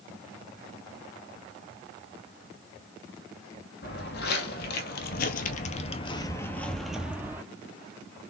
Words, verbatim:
(no speech)